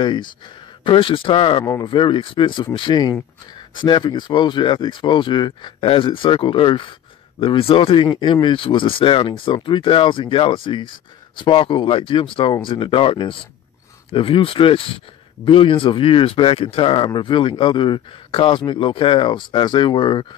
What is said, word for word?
days. Precious time on a very expensive machine, snapping exposure after exposure as it circled Earth. The resulting image was astounding. Some three thousand galaxies sparkled like gemstones in the darkness. The view stretched billions of years back in time, revealing other cosmic locales as they were